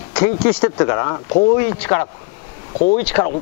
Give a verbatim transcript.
研究してってからこういう位置からこういう位置から